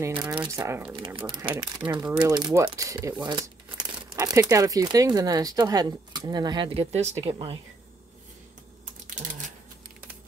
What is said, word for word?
Iris, I don't remember. I don't remember really what it was. I picked out a few things, and then I still hadn't, and then I had to get this to get my uh,